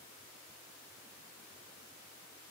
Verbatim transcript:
(no speech)